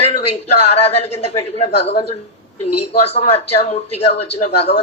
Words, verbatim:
నువ్వు ఇంట్లో ఆరాధన కింద పెట్టుకున్న భగవంతుడు నీ కోసం అర్చామూర్తిగా వచ్చిన భగవంతుడు